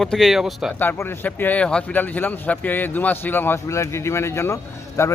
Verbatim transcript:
থেকে এই অবস্থা। তারপরে সেফটি হয়ে হসপিটালে ছিলাম, সেফটি হয়ে দু মাস ছিলাম হসপিটালে ট্রিটমেন্টের জন্য।